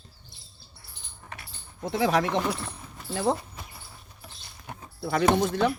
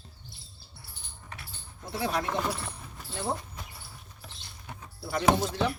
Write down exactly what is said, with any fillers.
প্রথমে vermi compost নেব, তো ভার্মি কম্পোস্ট দিলাম।